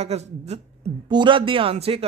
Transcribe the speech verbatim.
पूरा ध्यान से